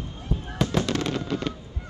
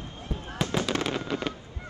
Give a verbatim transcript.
(no speech)